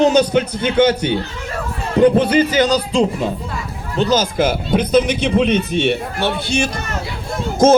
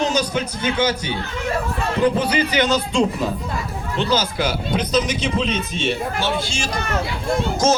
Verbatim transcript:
У нас фальсифікації. Пропозиція наступна. Будь ласка, представники поліції на вхід.